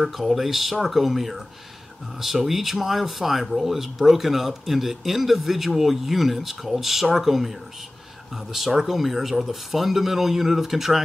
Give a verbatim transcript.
called a sarcomere. Uh, so each myofibril is broken up into individual units called sarcomeres. Uh, the sarcomeres are the fundamental unit of contraction.